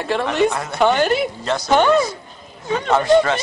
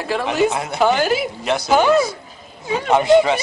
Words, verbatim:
Good at least? Huh, Eddie? Yes, it huh? is. I'm stressed.